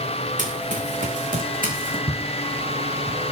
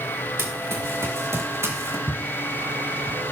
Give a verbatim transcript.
(no speech)